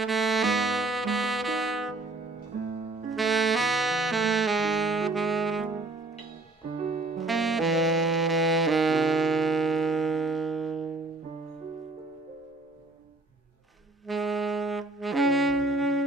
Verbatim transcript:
(no speech)